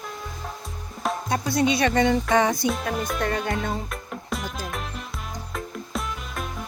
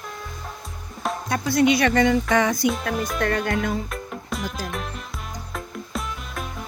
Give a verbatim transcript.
Tapos hindi siya ganun ka-sintamis talaga ng motel.